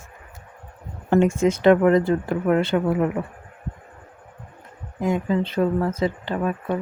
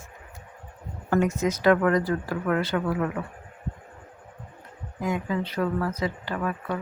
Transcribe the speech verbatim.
অনেক চেষ্টার পরে যুদ্ধর পরে সফল হলো। এখন শোল মাছেরটা ভাগ করো।